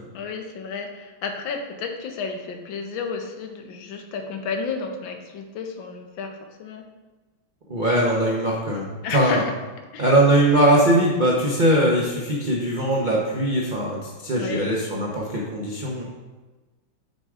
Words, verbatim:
Oui, c'est vrai. Après, peut-être que ça lui fait plaisir aussi de juste t'accompagner dans ton activité sans le faire forcément. Ouais, elle en a eu marre quand même. Enfin, elle en a eu marre assez vite. Bah, tu sais, heu, il suffit qu'il y ait du vent, de la pluie, enfin, tu sais, j'y Oui. allais sur n'importe quelle condition.